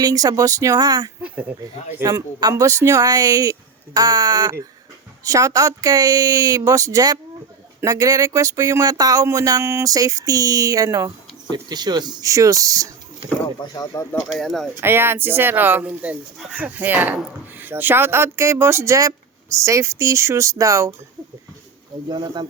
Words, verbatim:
Link sa boss nyo ha. Ang, ang boss nyo ay uh, shout out kay Boss Jeff. Nagre-request po yung mga tao mo ng safety ano, safety shoes. Shoes. Oh, pa-shout out daw kay ano. Ayan si Sir oh. Ayan. Shout out kay Boss Jeff, safety shoes daw. Kay Jonathan